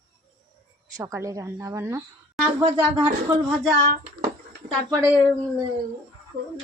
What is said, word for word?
সকালে রান্না বান্না শাক ভাজা, ঘাটকোল ভাজা, তারপরে